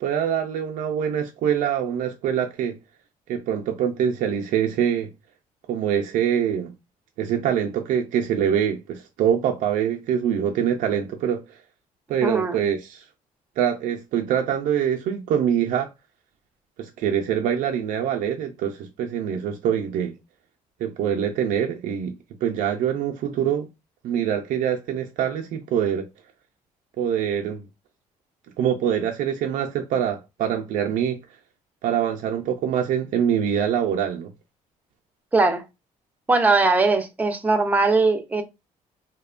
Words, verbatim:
pueda darle una buena escuela, una escuela que, que pronto potencialice ese, como ese, ese talento que, que se le ve. Pues todo papá ve que su hijo tiene talento, pero, pero Ajá. pues tra- estoy tratando de eso y con mi hija, pues quiere ser bailarina de ballet, entonces pues en eso estoy de, de poderle tener y, y pues ya yo en un futuro mirar que ya estén estables y poder, poder como poder hacer ese máster para, para ampliar mi, para avanzar un poco más en, en mi vida laboral, ¿no? Claro. Bueno, a ver, es, es normal. eh,